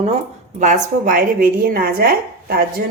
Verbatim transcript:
কোনো বাষ্প বাইরে বেরিয়ে না যায় তার জন্য